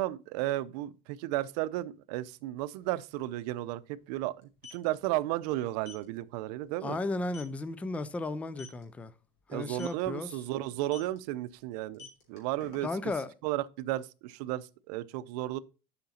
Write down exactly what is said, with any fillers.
Tamam, e, bu peki derslerden e, s- nasıl dersler oluyor genel olarak? Hep böyle bütün dersler Almanca oluyor galiba bildiğim kadarıyla değil mi? Aynen aynen. Bizim bütün dersler Almanca kanka. Ya Hani şey zorlanıyor musun? yapıyoruz. Zor, zor oluyor mu senin için yani? Var mı böyle Kanka spesifik olarak bir ders, şu ders e, çok zordu.